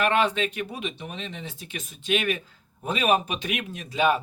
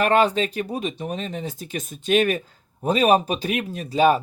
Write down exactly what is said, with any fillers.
Раз деякі будуть, але вони не настільки суттєві. Вони вам потрібні для